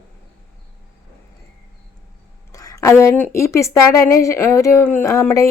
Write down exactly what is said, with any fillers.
അതുപോലെ ഈ പിസ്താടെ തന്നെ ഒരു നമ്മുടെ